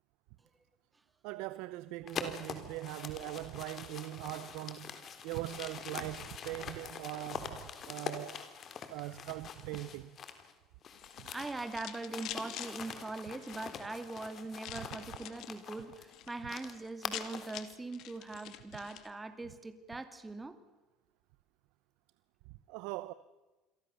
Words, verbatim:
Uh, definitely speaking of history, have you ever tried any art from yourself, like painting or uh, uh, sculpt painting? I had dabbled in pottery in college, but I was never particularly good. My hands just don't uh, seem to have that artistic touch, you know. Oh,